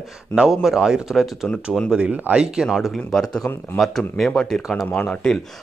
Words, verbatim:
November ஆயிரத்தி தொள்ளாயிரத்தி தொன்னூற்றி ஒன்பதில் ஐக்கிய நாடுகளின் வர்த்தகம் மற்றும் மேம்பாட்டிற்கான மாநாட்டில்